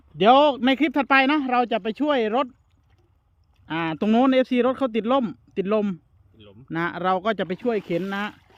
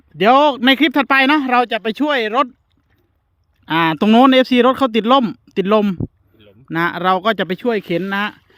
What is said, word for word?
เดี๋ยวในคลิปถัดไปเนาะเราจะไปช่วยรถอ่าตรงโน้น เอฟ ซี รถเขาติดล่มติดลมนะเราก็จะไปช่วยเข็นนะ